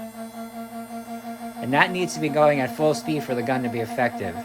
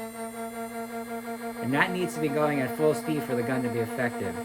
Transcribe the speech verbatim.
And that needs to be going at full speed for the gun to be effective.